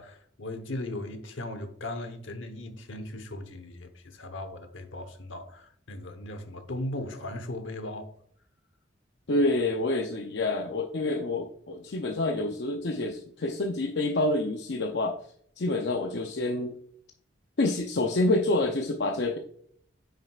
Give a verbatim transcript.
我记得有一天，我就干了一整整一天去收集这些皮，才把我的背包升到那个那叫什么东部传说背包。对，我也是一样。我因为我我基本上有时这些可以升级背包的游戏的话，基本上我就先会先首先会做的就是把这